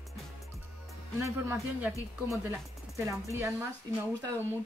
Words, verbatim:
una información y aquí como te la, te la amplían más y me ha gustado mucho.